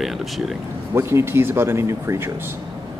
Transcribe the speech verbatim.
end of shooting. What can you tease about any new creatures?